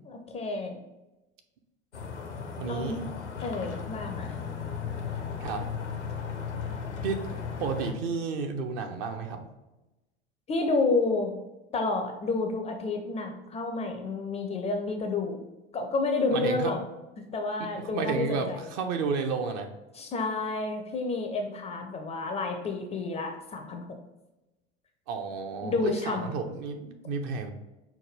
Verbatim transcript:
โอเคนี่เออว่ามาครับพี่ปกติพี่ดูหนังบ้างไหมครับพี่ดูตลอดดูทุกอาทิตย์หนังเข้าใหม่มีกี่เรื่องพี่ก็ดูก็ก็ไม่ได้ดูหทุกมายถึเรื่องหรเข้าอกแต่ว่าดูหมายเท่าถึงแบบที่สนใจเข้าไปดูในโรงอะนะใช่พี่มีเอ็มพาร์แบบว่ารายปีปีละสามพันหกอ๋อดูเฮ้ยสามช่พันหกนี่นี่แพง